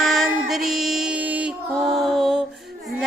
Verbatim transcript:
Андрійку.